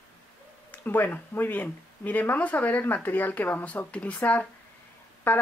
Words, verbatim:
Bueno, muy bien. Miren, vamos a ver el material que vamos a utilizar.